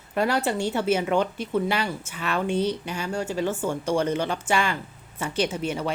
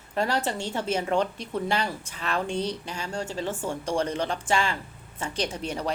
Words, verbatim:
แล้วนอกจากนี้ทะเบียนรถที่คุณนั่งเช้านี้นะคะไม่ว่าจะเป็นรถส่วนตัวหรือรถรับจ้างสังเกตทะเบียนเอาไว้